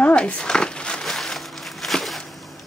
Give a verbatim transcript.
Nice.